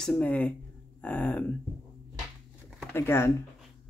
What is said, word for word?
me, um, again,